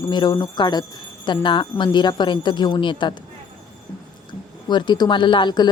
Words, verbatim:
मिरवणूक काढत त्यांना मंदिरापर्यंत घेऊन येतात. वरती तुम्हाला लाल कलर